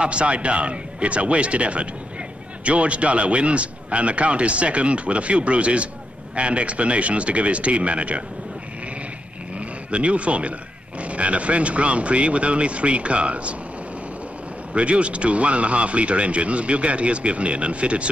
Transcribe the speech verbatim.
upside down. It's a wasted effort. George Duller wins, and the count is second with a few bruises and explanations to give his team manager. The new formula, and a French Grand Prix with only three cars. Reduced to one and a half litre engines, Bugatti has given in and fitted